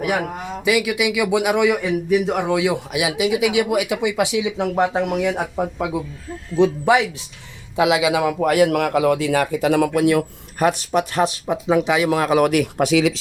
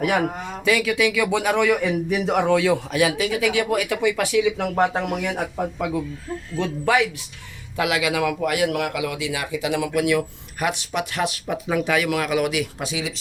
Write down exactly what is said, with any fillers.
Ayan. Thank you, thank you, Bon Arroyo and Dindo Arroyo. Ayan, thank you, thank you po. Ito po ipasilip ng batang mangyan at pag-good vibes. Talaga naman po, ayan mga kalodi, nakita naman po nyo, hotspot, hotspot lang tayo mga kalodi. Pasilip